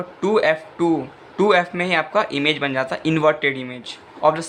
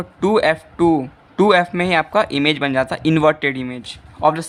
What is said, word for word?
to F two to F में ही आपका image बन जाता है, इन्वर्टेड इमेज ऑफ द